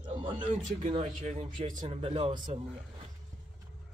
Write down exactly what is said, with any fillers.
Ama ne için günah işledim, şeysinin belası mı?